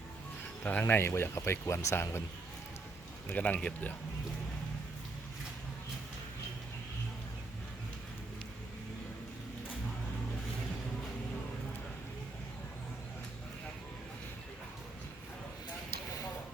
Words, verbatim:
ทางข้างในบ่อยากเข้าไปกวนสร้างเพิ่นมันก็นั่งเฮ็ดเด้อ